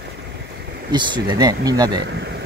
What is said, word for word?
一種でね、みんなで